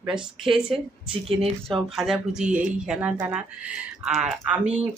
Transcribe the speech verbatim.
ব্যাস খেয়েছে, চিকেনের সব ভাজাভুজি এই হেনা দানা। আর আমি